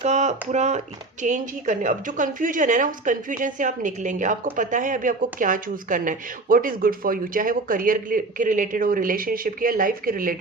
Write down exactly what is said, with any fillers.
का पूरा चेंज ही करने। अब जो कन्फ्यूजन है ना, उस कन्फ्यूजन से आप निकलेंगे। आपको पता है अभी आपको क्या चूज़ करना है, what is good for you, चाहे वो करियर के रिलेटेड हो, रिलेशनशिप के या लाइफ के रिलेटेड